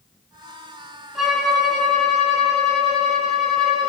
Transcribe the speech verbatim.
(no speech)